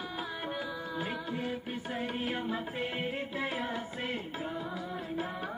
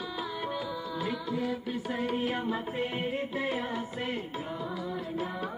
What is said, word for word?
लिखे बिसरिया तेरी दया से गाना।